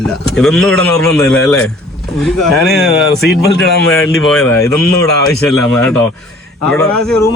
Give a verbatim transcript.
ഇതൊന്നും ഇവിടെ നിർബന്ധമില്ല അല്ലേ? ഞാന് സീറ്റ് ബെൽറ്റ് ഇടാൻ വേണ്ടി പോയതാ. ഇതൊന്നും ഇവിടെ ആവശ്യമില്ല കേട്ടോ. ഇവിടെ